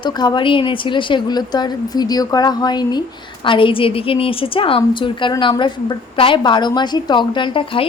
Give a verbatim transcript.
তো খাবারই এনেছিল, সেগুলো তো আর ভিডিও করা হয়নি। আর এই যে এদিকে নিয়ে এসেছে আমচুর, কারণ আমরা প্রায় বারো মাসই টক ডালটা খাই।